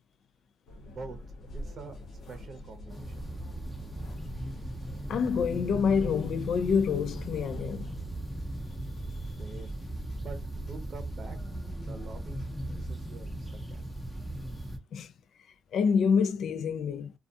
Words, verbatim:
Both. It's a special combination. I'm going to my room before you roast me again. Same. But do come back. The lobby misses your sarcasm. And you miss teasing me.